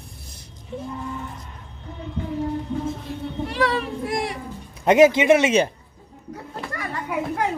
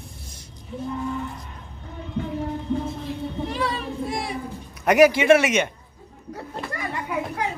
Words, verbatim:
आगे कीटर लिया